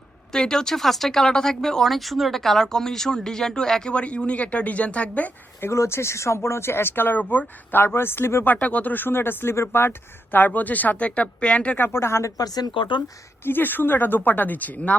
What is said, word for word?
তো এটা হচ্ছে ফার্স্টে কালারটা থাকবে, অনেক সুন্দর একটা কালার কম্বিনেশন, ডিজাইনটা একেবারে ইউনিক একটা ডিজাইন থাকবে। এগুলো হচ্ছে সম্পূর্ণ হচ্ছে অ্যাশ কালার উপর। তারপরে স্লিপের পার্টটা কতটা সুন্দর একটা স্লিপের পার্ট, তারপর হচ্ছে সাথে একটা প্যান্টের কাপড়টা হান্ড্রেড পার্সেন্ট কটন। কি যে সুন্দর একটা দোপাট্টা দিচ্ছি, নাম